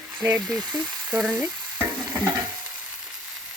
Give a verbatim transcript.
Plate తీసి చూడండి.